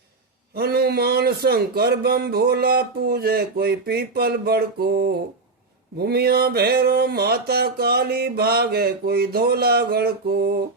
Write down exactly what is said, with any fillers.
हनुमान शंकर बम भोला पूजे कोई पीपल बड़ को। भूमिया भैरव माता काली भागे कोई धौलागढ़ को।